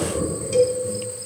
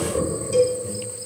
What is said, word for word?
(no speech)